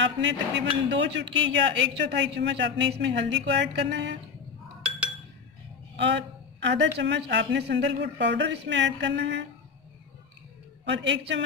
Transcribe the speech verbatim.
आपने तकरीबन दो चुटकी या एक चौथाई चम्मच आपने इसमें हल्दी को ऐड करना है और आधा चम्मच आपने सैंडलवुड पाउडर इसमें ऐड करना है और एक चम्मच